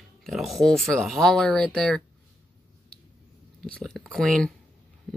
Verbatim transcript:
Got a hole for the holler right there. Just let it queen.